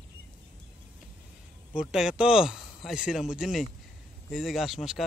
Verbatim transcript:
ভুট্টা খেত আইছিলাম বুঝিনি, এই যে ঘাস মাস